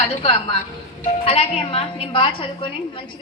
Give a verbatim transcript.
చదువుకో అమ్మా. అలాగే అమ్మా, నేను బాగా చదువుకొని మంచిగా